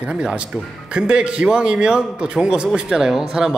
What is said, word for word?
합니다 아직도. 근데 기왕이면 또 좋은 거 쓰고 싶잖아요 사람